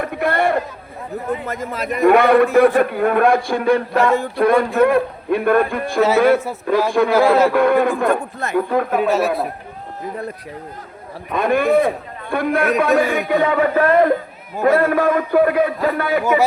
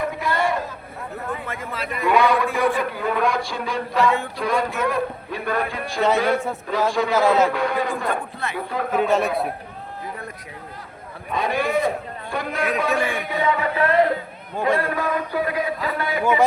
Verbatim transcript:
युवा उद्योजक युवराज शिंदेचा चिरंजीव इंद्रजित शिंदे आणि सुंदर केल्याबद्दल